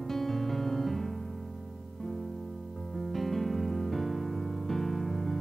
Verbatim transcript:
(no speech)